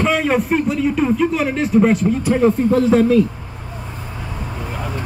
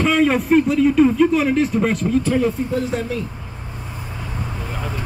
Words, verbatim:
turn your feet, what do you do? If you go in this direction, when you turn your feet, what does that mean?